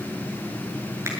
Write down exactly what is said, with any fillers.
(no speech)